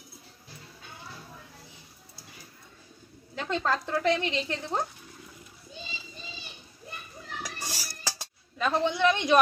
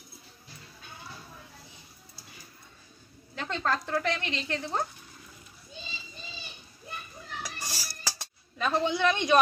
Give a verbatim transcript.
দেখো এই পাত্রটাই আমি রেখে দেবো। দেখো বন্ধুরা আমি জল